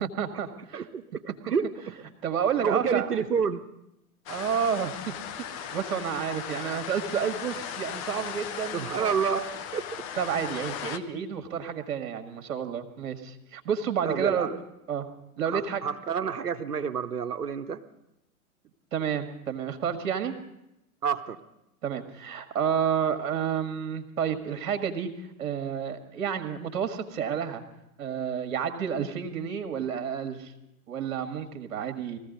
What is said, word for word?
طب اقول لك هو كان التليفون. اه بص انا عارف يعني انا سالت سؤال بص يعني صعب جدا. سبحان الله. طب عادي عيد عيد عيد واختار حاجه تانية يعني ما شاء الله. ماشي بص وبعد كده لو اه لو لقيت حاجه هختار انا حاجه في دماغي برضو. يلا قول انت. تمام تمام اخترت يعني. اه اخترت. تمام. آه آم طيب الحاجه دي آه يعني متوسط سعرها آه يعدي ال ألفين جنيه ولا اقل ولا ممكن يبقى عادي